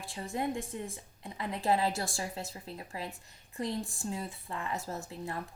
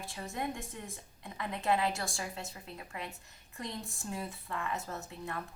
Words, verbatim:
chosen. This is an, an again ideal surface for fingerprints, clean, smooth, flat, as well as being non